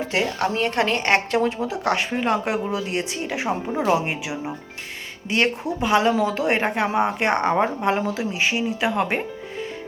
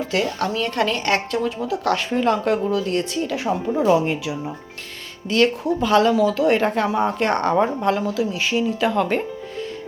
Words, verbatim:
আমি এখানে এক চামচ মতো কাশ্মীরি লঙ্কার গুঁড়ো দিয়েছি, এটা সম্পূর্ণ রঙের জন্য। দিয়ে খুব ভালো মতো এটাকে আমাকে আবার ভালো মতো মিশিয়ে নিতে হবে।